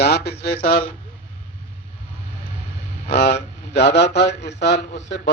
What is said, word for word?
जहाँ पिछले साल ज्यादा था, इस साल उससे